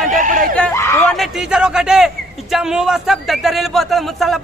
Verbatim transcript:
అంటే ఇప్పుడైతే టీచర్ ఒకటే ఇచ్చా మూవ్ వస్తే దద్దరిల్లిపోతుంది ముసల